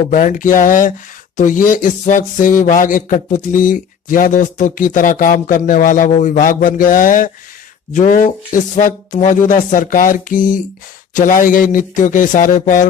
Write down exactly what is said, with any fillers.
Band किया है। तो ये इस वक्त से विभाग एक कठपुतली जी हाँ दोस्तों की तरह काम करने वाला वो विभाग बन गया है, जो इस वक्त मौजूदा सरकार की चलाई गई नीतियों के इशारे पर